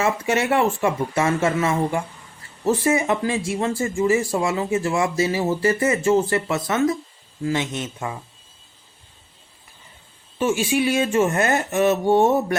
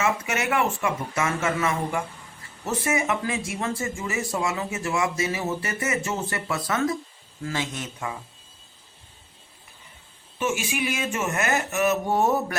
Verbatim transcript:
प्राप्त करेगा उसका भुगतान करना होगा। उसे अपने जीवन से जुड़े सवालों के जवाब देने होते थे जो उसे पसंद नहीं था। तो इसीलिए जो है वो